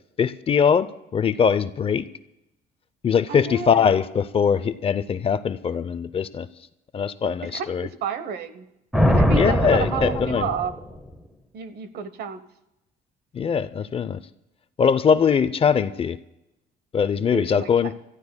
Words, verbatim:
fifty odd where he got his break. He was like Oh yeah. fifty-five before he, anything happened for him in the business, and that's quite a It's nice kind of story. inspiring because it means that no Yeah, matter it how kept old you going. are, you you've got a chance. Yeah, that's really nice. Well, it was lovely chatting to you about these movies. I'll go and Okay.